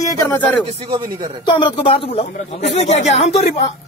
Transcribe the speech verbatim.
ये करना चाह रहे हो? किसी को भी नहीं कर रहे तो अमृत को बाहर तो बुलाओ। इसमें क्या क्या, हम तो